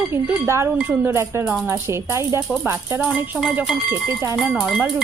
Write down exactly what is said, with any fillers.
কিন্তু দারুণ সুন্দর একটা রং আসে। তাই দেখো বাচ্চারা অনেক সময় যখন খেতে চায় না নর্মাল